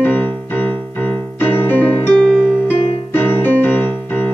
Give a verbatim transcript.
(no speech)